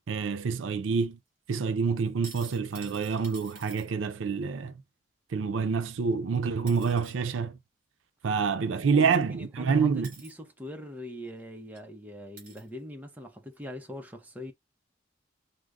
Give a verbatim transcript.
فيس اي دي. فيس اي دي ممكن يكون فاصل فيغير له حاجة كده في ال- في الموبايل نفسه، ممكن يكون مغير شاشة. فبيبقى فيه اه لعب ممكن يكون حاطط وكمان. فيه سوفت وير يبهدلني مثلا لو حطيت فيه عليه صور شخصية.